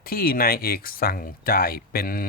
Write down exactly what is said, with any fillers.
ที่นายเอกสั่งจ่ายเป็น